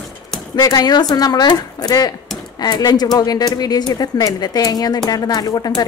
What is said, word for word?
കഴിഞ്ഞ ദിവസം നമ്മൾ ഒരു ലഞ്ച് വ്ളോഗിൻ്റെ ഒരു വീഡിയോ ചെയ്തിട്ടുണ്ടായിരുന്നില്ല, തേങ്ങയൊന്നും ഇല്ലാണ്ട് നാല് കൂട്ടം കറി